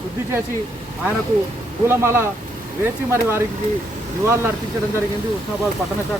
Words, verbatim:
శుద్ధి చేసి ఆయనకు పూలమాల వేసి మరి వారికి నివాళులు అర్పించడం జరిగింది హుస్నాబాద్ పట్టణ శాఖ